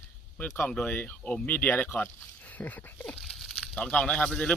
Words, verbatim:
มือกล้องโดยโอมมีเดียเรคคอร์ดสองกล้องนะครับอย่าลืม